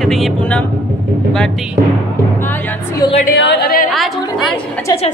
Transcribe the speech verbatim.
पूनम बाटी yoga day और अरे आज आज अच्छा अच्छा